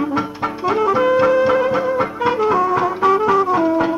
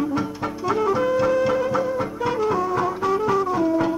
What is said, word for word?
(no speech)